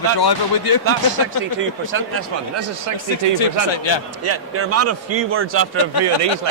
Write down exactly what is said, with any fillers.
that, driver with you. That's sixty-two percent this one. This is sixty-two percent. sixty-two percent, yeah. Yeah, you're a man of few words after a few of these. Like.